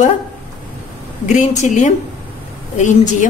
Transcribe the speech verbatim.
green ചില്ലിയും ഇഞ്ചിയും